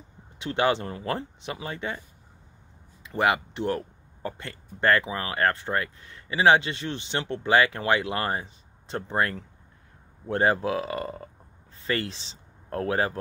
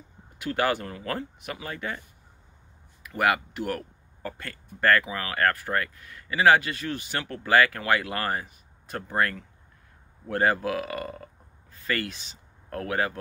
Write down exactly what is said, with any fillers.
two thousand one, something like that, where I do a, a paint background abstract, and then I just use simple black and white lines to bring whatever uh, face or whatever